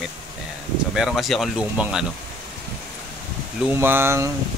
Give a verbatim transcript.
Ayan. So meron kasi akong lumang ano, lumang